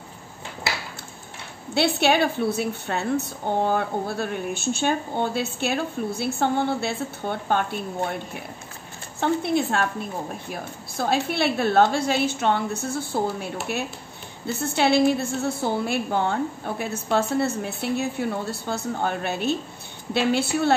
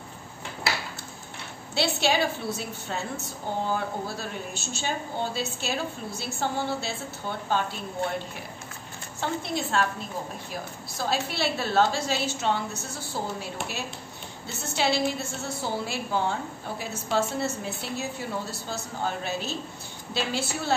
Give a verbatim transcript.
they're scared of losing friends or over the relationship, or they're scared of losing someone, or there's a third party involved here. Something is happening over here. So I feel like the love is very strong. This is a soulmate, okay? This is telling me this is a soulmate bond, okay? This person is missing you if you know this person already. They miss you like